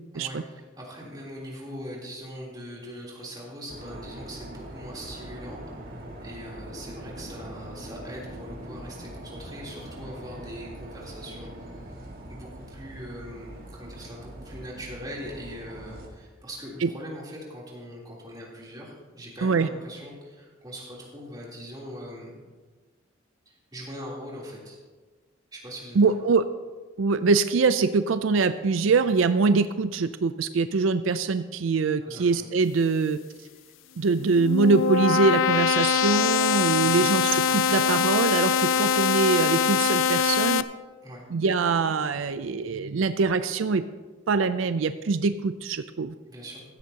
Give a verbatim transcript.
Je Ouais. préfère. Après, même au niveau, heu, disons de de notre cerveau, c'est ben, disons que c'est beaucoup moins stimulant et heu, c'est vrai que ça ça aide pour le coup à rester concentré et surtout avoir des conversations beaucoup plus, hem, comment dire cela? Beaucoup plus naturelles et heu, parce que le Et problème en fait quand on quand on est à plusieurs, j'ai quand même ouais. l'impression qu'on se retrouve à disons, hem jouer un rôle en fait. Je sais pas si vous êtes Bon, d'accord? o ouais, bah, ce qu'il y a, c'est que quand on est à plusieurs, il y a moins d'écoute, je trouve, parce qu'il y a toujours une personne qui, heu, qui Voilà. essaie de de de monopoliser la conversation ou les gens se coupent la parole, alors que quand on est avec une seule personne, Ouais. il y a et l'interaction est pas la même, il y a plus d'écoute, je trouve. Bien sûr.